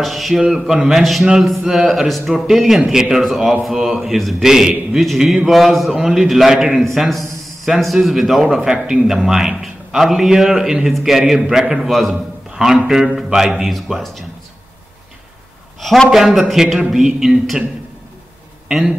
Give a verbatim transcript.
conventional uh, Aristotelian theatres of uh, his day, which he was only delighted in sense, senses without affecting the mind. Earlier in his career, Beckett was haunted by these questions. How can the theatre be inter